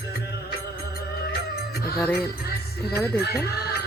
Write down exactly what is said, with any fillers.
এবারে এবারে দেখুন